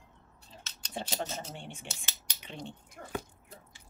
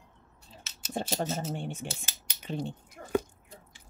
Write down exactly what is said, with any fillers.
Masarap siya pag maraming mayonnaise, guys. Creamy.